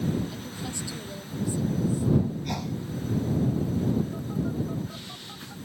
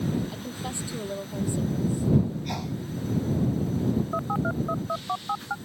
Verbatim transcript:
I confess to a little homesickness.